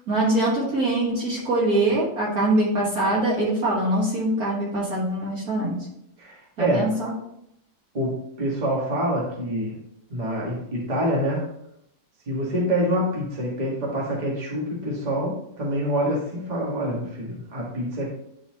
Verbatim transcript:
Não adianta o cliente escolher a carne bem passada, ele fala, eu não sirvo carne bem passada no meu restaurante. Tá vendo É, só? o pessoal fala que na I- Itália, né? Se você pede uma pizza e pede para passar ketchup, o pessoal também olha assim e fala: Olha, meu filho, a pizza é